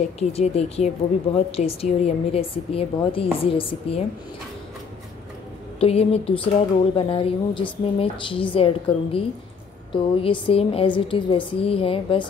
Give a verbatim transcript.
Check कीजिए, देखिए वो भी बहुत टेस्टी और यम्मी रेसिपी है, बहुत ही इजी रेसिपी है। तो ये मैं दूसरा रोल बना रही हूँ जिसमें मैं चीज़ ऐड करूँगी। तो ये सेम एज़ इट इज़ वैसी ही है, बस